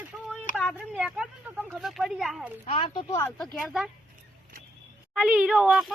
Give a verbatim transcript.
તો એ પાદરે નેકળ તો તમને ખબર પડી જાય. હા તો તું હાલ તો ઘેર જા. ખાલી હીરો